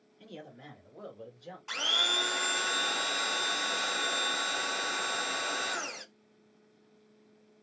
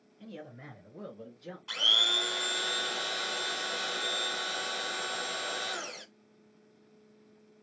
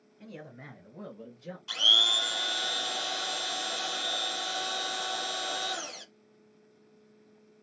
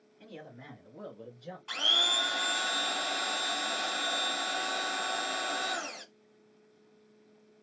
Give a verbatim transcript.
Any other man in the world would have jumped.